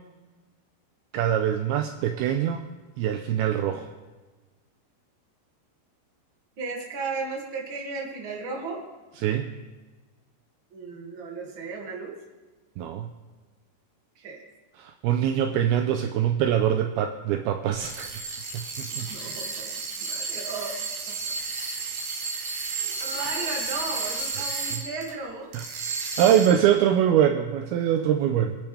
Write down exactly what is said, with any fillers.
cada vez más pequeño y al final rojo. ¿Que es cada vez más pequeño y al final rojo? Sí. No lo sé, ¿una luz? No. ¿Qué es? Un niño peinándose con un pelador de, pa de papas. Mario, no, eso está muy negro. Ay, me sé otro muy bueno, me sé otro muy bueno.